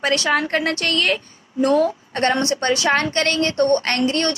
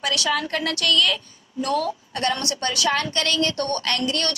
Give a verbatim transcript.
परेशान करना चाहिए। नो, अगर हम उसे परेशान करेंगे तो वो एंग्री हो